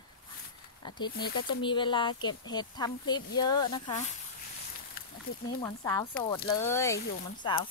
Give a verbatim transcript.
อาทิตย์นี้ก็จะมีเวลาเก็บเห็ดทำคลิปเยอะนะคะอาทิตย์นี้เหมือนสาวโสดเลยอยู่เหมือนสาว